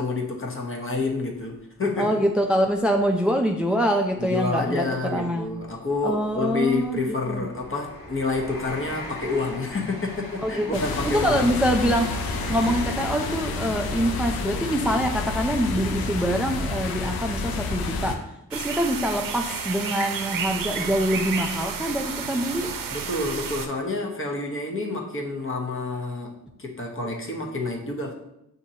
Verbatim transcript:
mau ditukar sama yang lain gitu. Oh gitu, kalau misal mau jual dijual gitu ya, nggak nggak tukar sama. Aku oh. lebih prefer apa nilai tukarnya pakai uang. Oh gitu. Itu kalau misal bilang ngomong kata oh itu uh, invest, berarti misalnya katakanlah beli itu barang uh, di angka misal satu juta, terus kita bisa lepas dengan harga jauh lebih mahal kan dari kita beli. Betul betul, soalnya value-nya ini makin lama kita koleksi makin naik juga.